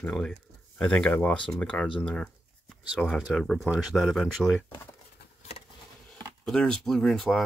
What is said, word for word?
unfortunately. I think I lost some of the cards in there, so I'll have to replenish that eventually. But there's Blue-Green Flash.